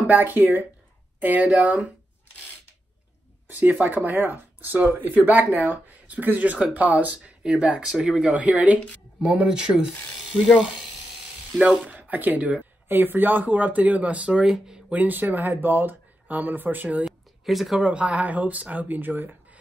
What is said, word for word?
back here and um, see if I cut my hair off. So if you're back now, it's because you just clicked pause and you're back. So here we go. You ready? Moment of truth. Here we go. Nope, I can't do it. Hey, for y'all who are up to date with my story, we didn't shave my head bald, um, unfortunately. Here's a cover of High High Hopes. I hope you enjoy it.